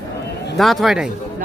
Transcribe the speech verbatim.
দাঁত হয় নাই।